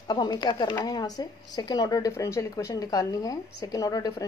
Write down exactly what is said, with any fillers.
अब हमें क्या करना है, यहाँ से सेकेंड ऑर्डर डिफरेंशियल इक्वेशन निकालनी है। Second order differential